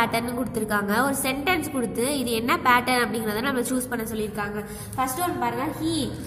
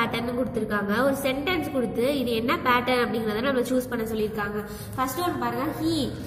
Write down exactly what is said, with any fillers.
Pattern கொடுத்துருக்காங்க. ஒரு sentence கொடுத்து இது என்ன பேட்டர்ன் அப்படிங்கிறத நம்ம சூஸ் பண்ண சொல்லியிருக்காங்க. ஃபர்ஸ்ட் ஒன் பாருங்க, ஹீ